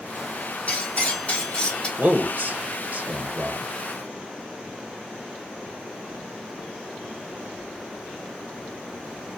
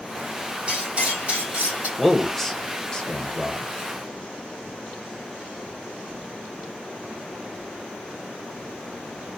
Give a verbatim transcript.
Whoa, it's, it's going wrong.